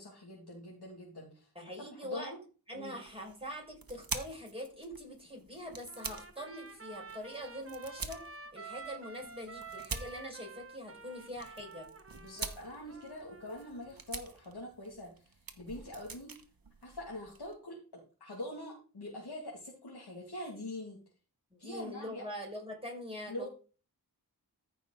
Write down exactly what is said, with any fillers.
صح جدًا، جدًا، جدًا. فهييجي وقت أنا إمم. هاساعدِك تختاري حاجات أنتِ بتحبيها، بس هاختار لِك فيها بطريقة غير مباشرة الحاجة المناسبة ليكِ، الحاجة اللي أنا شايفاكِ هتكوني فيها حاجة. بالضبط، أنا هاعمل كده، وكمان لمّا آجي أختار حضانة كويسة لبنتي أو ابني، عارفة أنا هاختار كل حضانة بيبقى فيها تأسيسات كل حاجة، فيها دين، فيها دين، ي لغة، لغة تانية، لغ